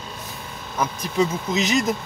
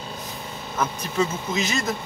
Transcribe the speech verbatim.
un petit peu beaucoup rigide.